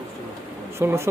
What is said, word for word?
ষোলোশো